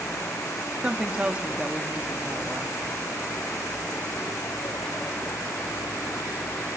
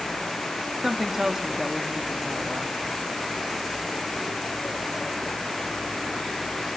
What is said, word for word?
Something tells me that will make it that way.